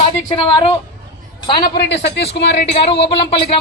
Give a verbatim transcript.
అధ్యక్షుల వారు సానపురెడ్డి సతీష్ కుమార్ రెడ్డి గారు ఓబులంపల్లి